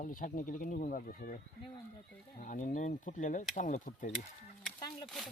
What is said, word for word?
छाटणी केली की निघून जाते सगळं, निघून जाते का? आणि नवीन फुटलेलं चांगलं फुटतंय. चांगलं फुट